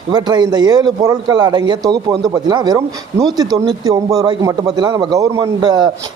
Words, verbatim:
இவற்றை இந்த ஏழு பொருட்கள் அடங்கிய தொகுப்பு வந்து பார்த்திங்கன்னா வெறும் நூற்றி தொண்ணூற்றி ஒம்பது ரூபாய்க்கு மட்டும் பார்த்திங்கன்னா நம்ம கவர்மெண்ட்